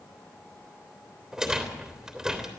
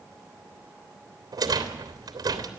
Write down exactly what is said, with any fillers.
(no speech)